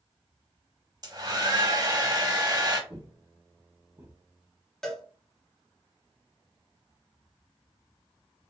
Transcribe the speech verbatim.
(no speech)